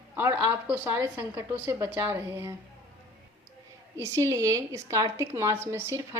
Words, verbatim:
और आपको सारे संकटों से बचा रहे हैं। इसीलिए इस कार्तिक मास में सिर्फ